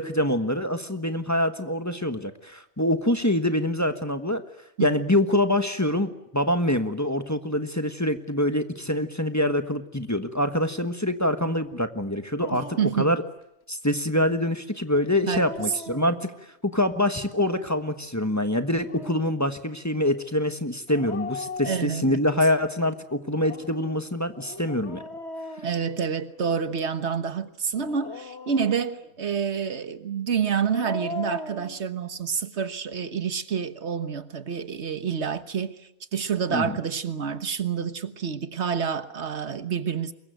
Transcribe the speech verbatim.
Bırakacağım onları. Asıl benim hayatım orada şey olacak. Bu okul şeyi de benim zaten abla. Yani bir okula başlıyorum. Babam memurdu. Ortaokulda, lisede sürekli böyle iki sene, üç sene bir yerde kalıp gidiyorduk. Arkadaşlarımı sürekli arkamda bırakmam gerekiyordu. Artık o kadar stresli bir hale dönüştü ki böyle şey yapmak Evet. istiyorum. Artık hukuka başlayıp orada kalmak istiyorum ben ya. Direkt okulumun başka bir şeyimi etkilemesini istemiyorum. Bu stresli, Evet. sinirli hayatın artık okuluma etkide bulunmasını ben istemiyorum yani. Evet, evet, doğru, bir yandan da haklısın ama yine de e, dünyanın her yerinde arkadaşların olsun, sıfır e, ilişki olmuyor tabii. E, illa ki işte şurada da Hı hı. arkadaşım vardı, şunda da çok iyiydik, hala a, birbirimiz